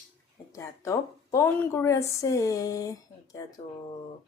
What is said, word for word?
এতিয়াতো পন কৰি আছে এতিয়াতো